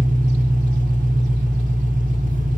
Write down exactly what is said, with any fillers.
(no speech)